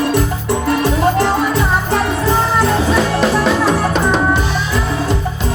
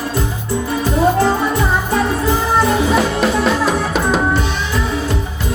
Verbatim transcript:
(no speech)